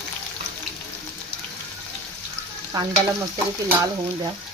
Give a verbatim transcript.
कांद्याला मस्तपैकी लाल होऊन द्या.